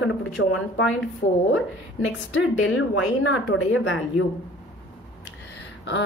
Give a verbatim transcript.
கண்டுபிடிச்சோம் one point four. next del y naught உடைய value